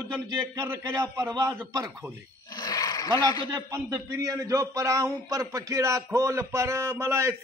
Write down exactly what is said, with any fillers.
जे कर कया परवाज पर खोले मला तुझे पंथ पिरियन जो पराहूं पर पखीड़ा खोल पर मला